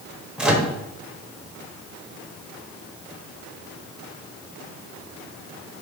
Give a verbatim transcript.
(no speech)